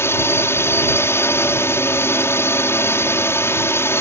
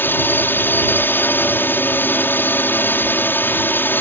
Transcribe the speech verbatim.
(no speech)